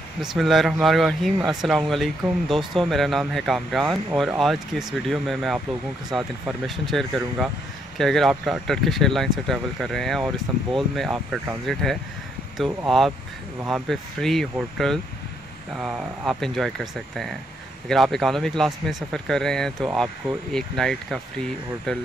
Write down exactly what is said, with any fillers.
बिस्मिल्लाहिर्रहमानिर्रहीम। अस्सलाम वालेकुम दोस्तों, मेरा नाम है कामरान और आज की इस वीडियो में मैं आप लोगों के साथ इन्फॉर्मेशन शेयर करूंगा कि अगर आप टर्किश एयरलाइन से ट्रैवल कर रहे हैं और इस्तांबुल में आपका ट्रांजिट है तो आप वहां पे फ्री होटल आप एंजॉय कर सकते हैं। अगर आप इकानॉमी क्लास में सफ़र कर रहे हैं तो आपको एक नाइट का फ्री होटल